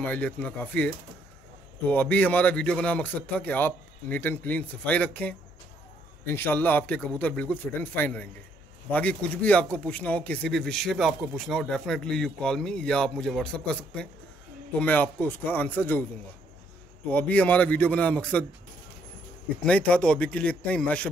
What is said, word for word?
हमारे लिए इतना काफ़ी है। तो अभी हमारा वीडियो बनाना मकसद था कि आप नीट एंड क्लीन सफाई रखें, इंशाल्लाह आपके कबूतर बिल्कुल फिट एंड फाइन रहेंगे। बाकी कुछ भी आपको पूछना हो, किसी भी विषय पे आपको पूछना हो, डेफिनेटली यू कॉल मी, या आप मुझे व्हाट्सअप कर सकते हैं, तो मैं आपको उसका आंसर जरूर दूंगा। तो अभी हमारा वीडियो बनाना मकसद इतना ही था, तो अभी के लिए इतना ही। मैं